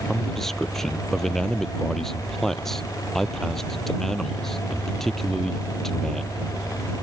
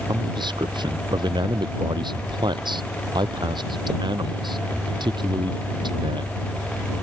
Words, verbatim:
From the description of inanimate bodies and plants, I passed to animals, and particularly to man.